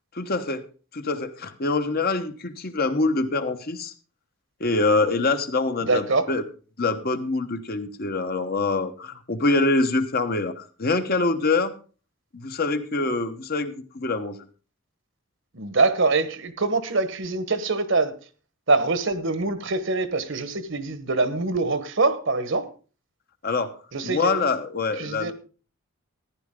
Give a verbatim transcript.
Tout à fait, tout à fait. Et en général, ils cultivent la moule de père en fils. Et, euh, et là, c'est là où on a de la, D'accord. de la bonne moule de qualité. Là. Alors là, on peut y aller les yeux fermés. Là. Rien qu'à l'odeur, vous savez que vous savez que vous pouvez la manger. D'accord. Et tu- comment tu la cuisines? Quelle serait ta, ta recette de moule préférée? Parce que je sais qu'il existe de la moule au roquefort, par exemple. Alors, Je sais moi, que la, ouais, la, cuisiner.